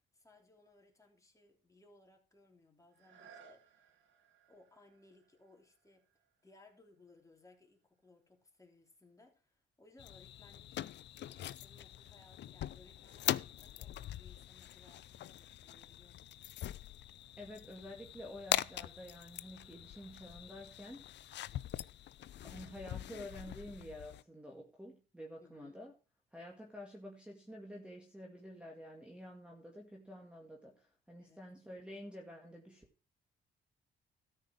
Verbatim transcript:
sadece ona öğreten bir şey biri olarak görmüyor. Bazen de işte o annelik, o işte diğer duyguları da özellikle ilkokul, ortaokul seviyesinde. O yüzden öğretmenlik benim okul hayatı, yani öğretmenlik bir insanı evet, özellikle o yaşlarda, yani hani gelişim çağındayken yani hayatı öğrendiğim bir yer aslında okul ve bakıma da. Hayata karşı bakış açını bile değiştirebilirler, yani iyi anlamda da kötü anlamda da. Hani sen söyleyince ben de düşün.